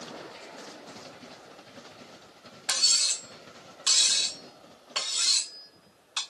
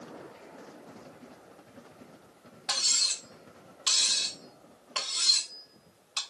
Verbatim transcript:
(no speech)